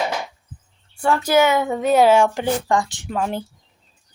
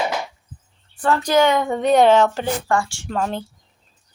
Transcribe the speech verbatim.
Fammi vedere la play faccio, mami.